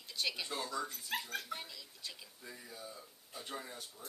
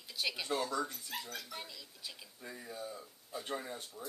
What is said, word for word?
Eat the chicken. There's no emergencies right now. Eat the chicken. They, uh, I joined Aspiration.